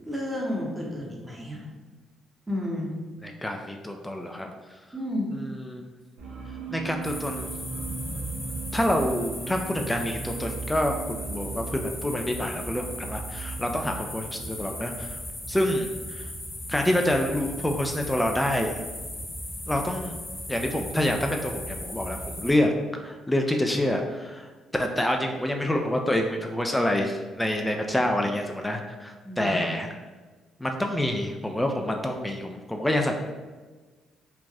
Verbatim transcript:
เรื่องอื่นๆอีกไหมอะอืมในการมีตัวตนเหรอครับอืมอืมในการตัวตนถ้าเราถ้าพูดถึงการมีตัวตนก็คุณโบก็พูดมันพูดมันนิดหน่อยแล้วก็เรื่องของกันว่าเราต้องหา purpose ในตัวเรานะซึ่งการที่เราจะรู้ purpose ในตัวเราได้เราต้องอย่างที่ผมถ้าอย่างถ้าเป็นตัวผมเนี่ยผมบอกแล้วผมเลือกเลือกที่จะเชื่อแต่แต่เอาจริงผมก็ยังไม่รู้หรอกว่าตัวเองมี purpose อะไรในในพระเจ้าอะไรเงี้ยสมมตินะแต่มันต้องมีผมว่าผมมันต้องมีผมผมก็ยังสั